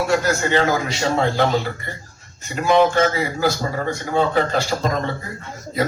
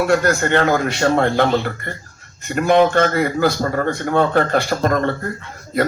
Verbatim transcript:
அவங்க சரியான ஒரு விஷயமா இல்லாமல் இருக்கு. சினிமாவுக்காக இன்வெஸ்ட் பண்றவங்க, சினிமாவுக்காக கஷ்டப்படுறவங்களுக்கு